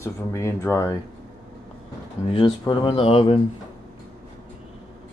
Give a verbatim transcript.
From being dry, and you just put them in the oven